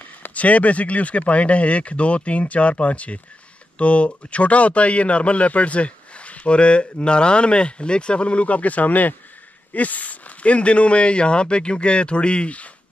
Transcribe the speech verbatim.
छः बेसिकली उसके पॉइंट हैं, एक दो तीन चार पाँच छः। तो छोटा होता है ये नॉर्मल लेपर्ड से। और नारान में लेक सैफ अल मलूक आपके सामने है। इस इन दिनों में यहाँ पे क्योंकि थोड़ी